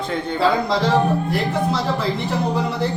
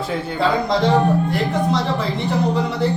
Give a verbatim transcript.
कारण माझ्या एकच माझ्या बहिणीच्या मोबाईलमध्ये